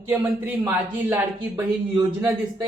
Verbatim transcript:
मुख्यमंत्री माझी लाडकी बहीण योजना दिसते